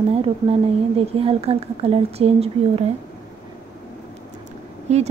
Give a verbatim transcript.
रुकना नहीं है। देखिए हल्का हल्का कलर चेंज भी हो रहा है। ये